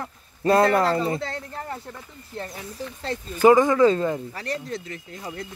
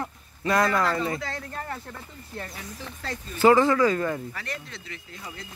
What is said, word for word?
না না সোটো সোটো হইবে আর